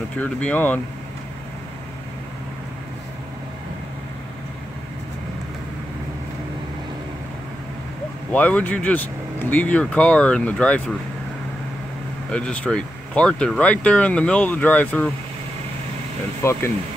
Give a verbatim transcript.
Appear to be on. Why would you just leave your car in the drive-thru? I just straight parked it right there in the middle of the drive-thru and fucking